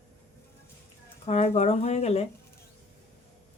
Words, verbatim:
কড়াই গরম হয়ে গেলে